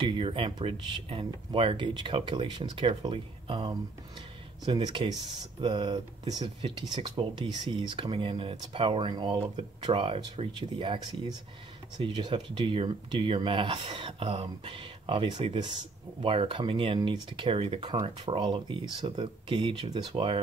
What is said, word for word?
do your amperage and wire gauge calculations carefully. Um, so in this case, the this is fifty-six volt D Cs coming in, and it's powering all of the drives for each of the axes. So you just have to do your do your math. Um, obviously, this wire coming in needs to carry the current for all of these. So the gauge of this wire